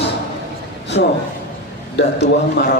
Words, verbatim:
So, dak tuang marah